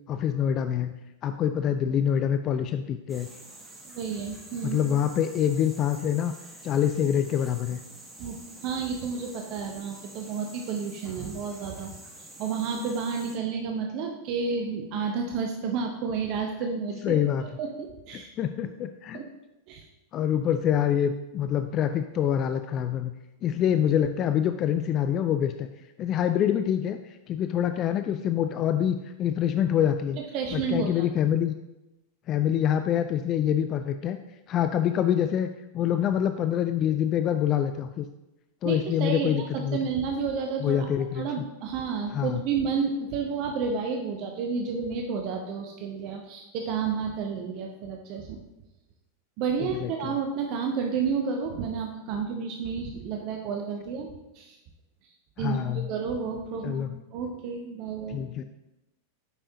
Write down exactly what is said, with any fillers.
Office Noida में है, आपको ही पता है दिल्ली नोएडा में पॉल्यूशन पीक पे है, सही है। हम्म, मतलब वहाँ पे एक दिन सांस लेना चालीस सिगरेट के बराबर है। हाँ ये तो मुझे पता है, वहाँ पे तो बहुत ही पोल्यूशन है, बहुत ज़्यादा। और वहाँ पे बाहर निकलने का मतलब कि आधा ध्वस्त तुम आपको वही रास्ते में मिल सही बात है। और ऊपर से यार ये मतलब ट्रैफिक तो और हालत खराब कर, इसलिए मुझे लगता है अभी जो करंट सिनारियो है वो बेस्ट है। वैसे हाइब्रिड भी ठीक है, क्योंकि थोड़ा क्या है ना कि उससे मोट और भी रिफ्रेशमेंट हो जाती है। बट रिफ्रेशमेंट क्या है कि होता मेरी है। फैमिली फैमिली यहाँ पे है, तो इसलिए ये भी परफेक्ट है। हाँ कभी कभी जैसे वो लोग ना मतलब पंद्रह दिन बीस दिन पे एक बार बुला लेते हैं ऑफिस, तो नहीं तो इसलिए मुझे सही है कोई ना, दिक्कत नहीं सबसे होती, मिलना भी हो जाता है हो थोड़ा, जाती है आपको थोड़ा। रिफ्रेशमेंट। हाँ हाँ। कुछ भी मन, फिर वो आप रिवाइव हो जाते हो, रिजुविनेट हो जाते हो उसके लिए आप, कि काम हाँ कर लेंगे अब फिर अच्छे से। बढ़िया है, फिर एग्जैक्टली। आप अपना काम कंटिन्यू करो, मैंने आपको काम के बीच में ही लग रहा है कॉल कर दिया। एंजॉय हाँ करो वर्क फ्रॉम चलो होम। Okay bye bye. ठीक है।